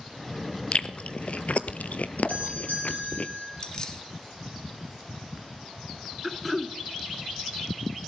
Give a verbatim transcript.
(no speech)